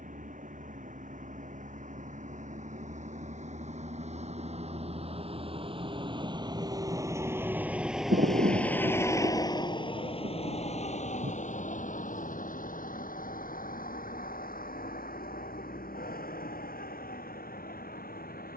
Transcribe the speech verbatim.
(no speech)